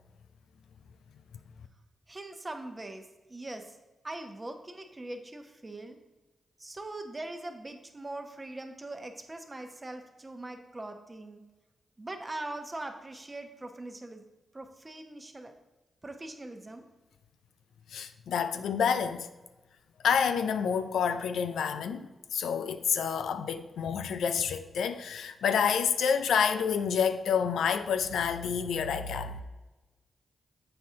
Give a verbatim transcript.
In some ways, yes, I work in a creative field, so there is a bit more freedom to express myself through my clothing. But I also appreciate professionalism, professionalism. That's a good balance. I am in a more corporate environment, so it's uh, a bit more restricted, but I still try to inject uh, my personality where I can.